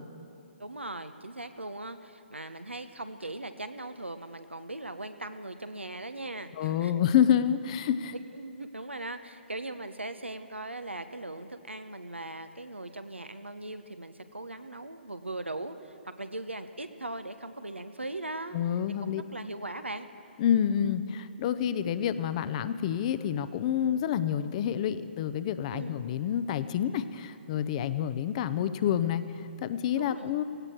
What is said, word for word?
Đúng rồi, chính xác luôn á. Mà mình thấy không chỉ là tránh nấu thừa mà mình còn biết là quan tâm người trong nhà đó nha. Ồ! Đúng rồi đó, kiểu như, mình sẽ xem coi á là cái lượng thức ăn mình và cái người trong nhà ăn bao nhiêu thì mình sẽ cố gắng nấu vừa vừa đủ, hoặc là dư ra một ít thôi để không có bị lãng phí đó, Ừ, thì hợp cũng lý. rất là hiệu quả bạn. Ừm, ừm. Đôi khi thì cái việc mà bạn lãng phí ấy thì nó cũng rất là nhiều những cái hệ lụy, từ cái việc là ảnh hưởng Ừm. đến tài chính này, rồi thì ảnh hưởng đến cả môi trường này, thậm chí Đúng là rồi. cũng